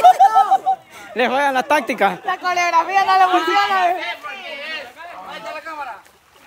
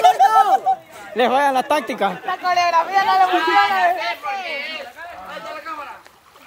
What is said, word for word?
Le juegan la táctica. La coreografía no lo va a hacer porque